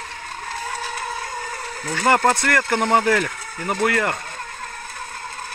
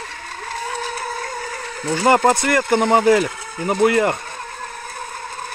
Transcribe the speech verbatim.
Нужна подсветка на моделях и на буях.